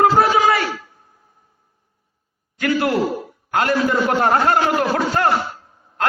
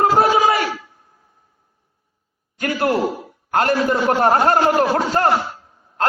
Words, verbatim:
প্রয়োজন নাই। কিন্তু আলেমদের কথা রাখার মতো ফুরসত